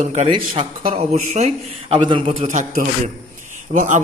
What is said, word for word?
আবেদনকারীর স্বাক্ষর অবশ্যই আবেদনপত্রে থাকতে হবে এবং